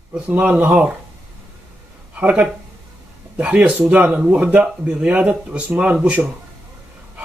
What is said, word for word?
عثمان نهار. حركة تحرير السودان الوحدة بقيادة عثمان بشرى.